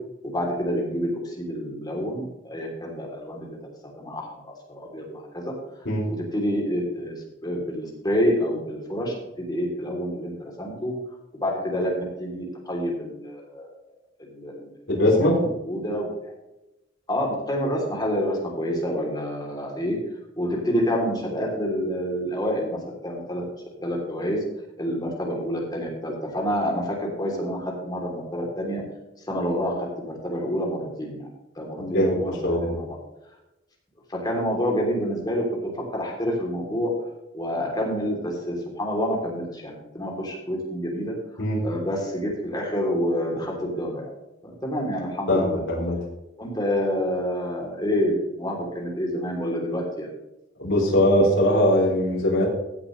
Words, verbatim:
وبعد كده بتجيب الأكسيد الملون أيًا كان بقى الألوان اللي أنت هتستخدمها أحمر، أصفر، أبيض وهكذا، إمم. وتبتدي تس بالspray أو بالفُرَش تبتدي إيه، تلوّن اللي أنت رسمته، وبعد كده لجنة بتيجي تقيّم ال ال ال الرسمة الألوان اللي موجودة وت آه، بتقيّم الرسمة، هل الرسمة كويسة والّا إيه، وتبتدي تعمل مسابقات لل للأوائل مثلًا، تعمل تلات مس تلات جوايز، المرتبة الأولى، التانية، التالتة، فأنا أنا فاكر كويس إن أنا خدت مرّة المرتبة التانية، السنة اللي وراها خدت المرتبة الأولى مرّتين يعني، خدتها مرّتين ورا جامد ما بعض شاء التانية ورا الله. بعض. فكان الموضوع جميل بالنسبة لي وكنت بافكّر أحترف الموضوع وأكمّل، بس سبحان الله ما كمّلتش، يعني كنت ناوي أخُش كلية فنون جميلة إمم. آآ، بس جيت في الآخر ودخلت تجارة يعني، فتمام يعني الحمد لله. فاهمك عامةً. وأنت إيه، مواهبك كانت إيه زمان والّا دلوقتي يعني؟ بُص، هو أنا الصراحة يعني من زمان